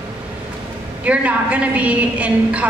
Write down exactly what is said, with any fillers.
You're not going to be in